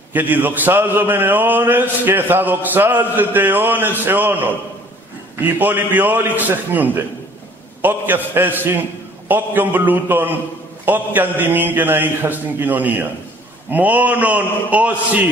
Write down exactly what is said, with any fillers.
Και τη δοξάζομεν αιώνες και θα δοξάζεται αιώνες αιώνων. Οι υπόλοιποι όλοι ξεχνιούνται. Όποια θέση, όποιον πλούτον, όποια τιμή και να είχα στην κοινωνία. Μόνον όσοι